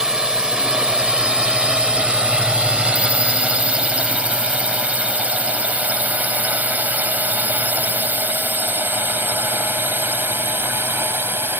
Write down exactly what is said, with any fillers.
(no speech)